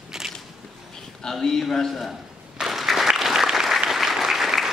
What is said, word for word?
Ali Raza.